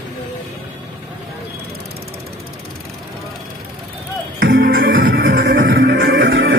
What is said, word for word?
(no speech)